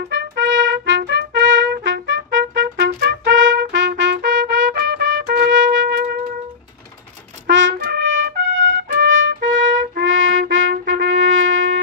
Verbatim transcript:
(no speech)